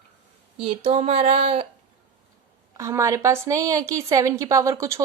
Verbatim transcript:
ये तो हमारा हमारे पास नहीं है कि सेवन की पावर कुछ हो